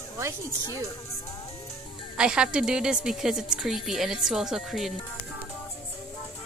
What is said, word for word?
Why is he cute? I have to do this because it's creepy and it's also Korean.